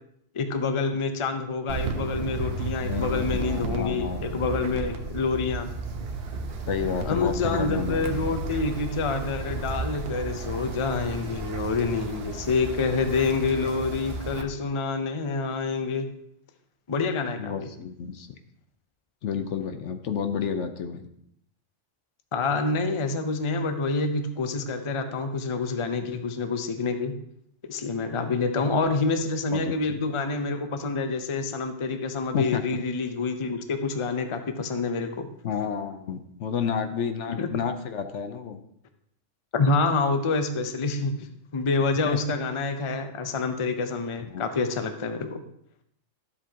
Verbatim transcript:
एक बगल में चाँद होगा, एक बगल में रोटियाँ, एक बगल में नींद होंगी, एक बगल में लोरियाँ। सही बात है, हम बहुत बढ़िया चाँद पे गाना रोटी की चादर डाल कर सो जाएंगे और नींद से कह देंगे लोरी कल सुनाने आएंगे। बढ़िया गाना है, बहुत काफी। सही, बहुत सही। बिल्कुल भाई, आप तो बहुत बढ़िया गाते हो भाई। आ, नहीं ऐसा कुछ नहीं है, बट वही है कि कोशिश करते रहता हूँ कुछ ना कुछ गाने की, कुछ ना कुछ सीखने की। इसलिए मैं गा भी लेता हूँ। और हिमेश रेशमिया बहुत के भी अच्छा। एक दो गाने मेरे को पसंद है, जैसे सनम तेरी कसम अभी री रिलीज हुई थी, उसके कुछ गाने काफी पसंद है मेरे को। हाँ, वो तो नाक भी नाक नाक से गाता है ना वो। हाँ हाँ, वो तो स्पेशली बेवजह उसका गाना एक है सनम तेरी कसम में, काफी अच्छा लगता है मेरे को।